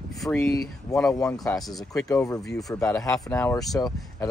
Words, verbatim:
free one oh one classes, a quick overview for about a half an hour or so at